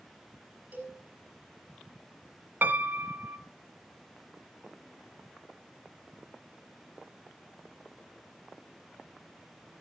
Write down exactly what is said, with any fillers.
(no speech)